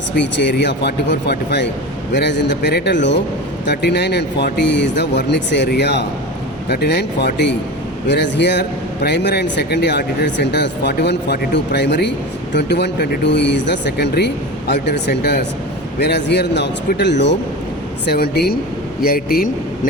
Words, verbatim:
speech area forty-four forty-five, whereas in the parietal lobe thirty-nine and forty is the vernix area, thirty-nine forty, whereas here primary and secondary auditory centers forty-one forty-two primary, twenty-one twenty-two is the secondary auditory centers, whereas here in the occipital lobe seventeen eighteen